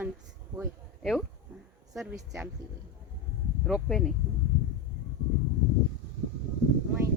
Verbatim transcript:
હોય એવું સર્વિસ ચાલતી હોય રોપવે નહીં